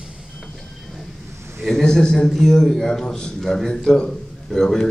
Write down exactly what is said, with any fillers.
En ese sentido, digamos, lamento, pero voy a